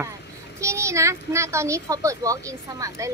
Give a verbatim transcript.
ที่นี่นะณตอนนี้เขาเปิด walk in สมัครได้